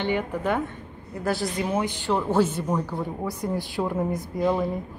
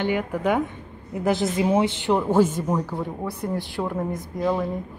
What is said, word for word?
Лето, да? И даже зимой с чер... Ой, зимой, говорю, осенью с черными, с белыми.